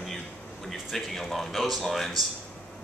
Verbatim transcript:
When you when you're thinking along those lines,